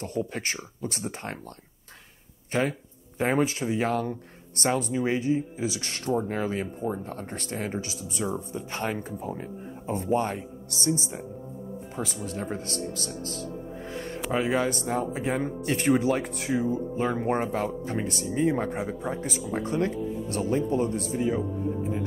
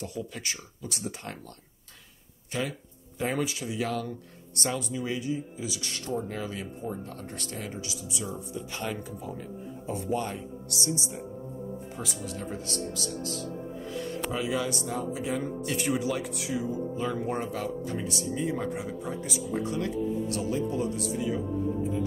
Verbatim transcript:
the whole picture, looks at the timeline. Okay? Damage to the yang sounds new agey. It is extraordinarily important to understand or just observe the time component of why, since then, the person was never the same since. All right, you guys. Now, again, if you would like to learn more about coming to see me in my private practice or my clinic, there's a link below this video